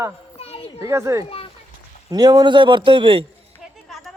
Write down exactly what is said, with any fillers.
ঠিক আছে, নিয়ম অনুযায়ী ভরতে হইবে।